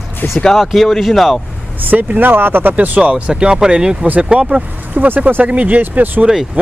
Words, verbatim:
Esse carro aqui é original, sempre na lata, tá pessoal? Esse aqui é um aparelhinho que você compra, que você consegue medir a espessura aí.